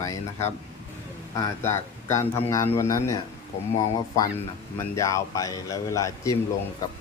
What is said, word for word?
ไหนนะครับจากการทำงานวันนั้นเนี่ยผมมองว่าฟันมันยาวไปแล้วเวลาจิ้มลงกับ